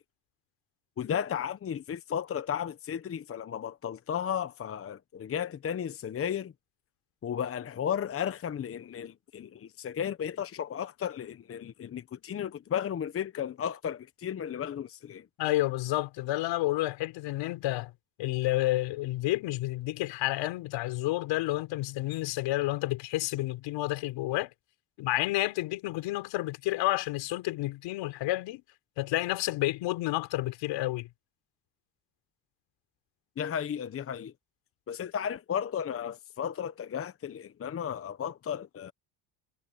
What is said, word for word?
وده تعبني في فتره، تعبت صدري، فلما بطلتها فرجعت تاني السجاير. وبقى الحوار ارخم لان ال- ال- السجاير بقيت اشرب اكتر، لان ال- النيكوتين اللي كنت باخده من الفيب كان اكتر بكتير من اللي باخده من السجاير. ايوه بالظبط، ده اللي انا بقوله لك، حته ان انت ال- الفيب مش بتديك الحرقان بتاع الزور ده اللي هو انت مستنيه من السجاير، اللي هو انت بتحس بالنيكوتين وهو داخل جواك، مع ان هي بتديك نيكوتين اكتر بكتير قوي عشان السولت النيكوتين والحاجات دي، فتلاقي نفسك بقيت مدمن اكتر بكتير قوي. دي حقيقه، دي حقيقه. بس انت عارف برضه انا في فتره اتجهت لان انا ابطل